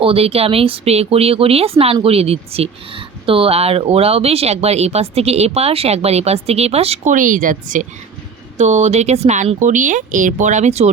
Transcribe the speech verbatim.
ওদেরকে আমি স্প্রে করিয়ে করিয়ে স্নান করিয়ে দিচ্ছি। তো আর ওরাও বেশ একবার এপাশ থেকে এপাশ একবার এপাশ থেকে এপাশ করেই যাচ্ছে। তো ওদেরকে স্নান করিয়ে এরপর আমি চলে